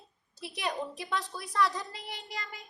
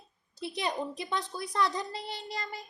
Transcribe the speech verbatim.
ठीक है, उनके पास कोई साधन नहीं है इंडिया में,